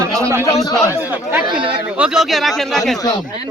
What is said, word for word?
ওকে ওকে রাখেন রাখেন